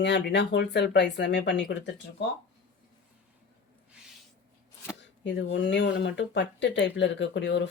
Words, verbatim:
அப்படின்னா ஹோல்சேல் ப்ரைஸ்லாமே பண்ணி கொடுத்துட்ருக்கோம். இது ஒன்றே ஒன்று மட்டும் பட்டு டைப்பில் இருக்கக்கூடிய ஒரு